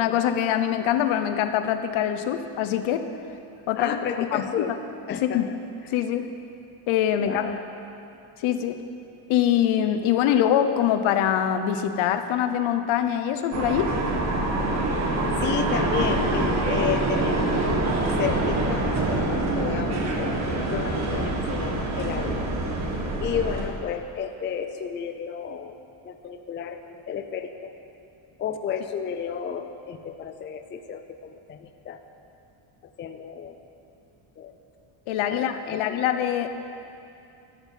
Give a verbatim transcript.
Una cosa que a mí me encanta, porque me encanta practicar el surf, así que otra ah, práctica surf. Sí, sí, sí. Eh, me encanta. Sí, sí. Y, y bueno, y luego como para visitar zonas de montaña y eso por allí. Sí, también. Eh, tenemos y bueno, pues este, subirlo en funicular, en teleférico, o pues subirlo este, para hacer ejercicios tipo montañista, haciendo... El águila, el águila de...